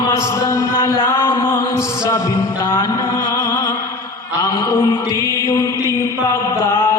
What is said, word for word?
Masdan na lamang sa bintana ang unti-unting pagdaan.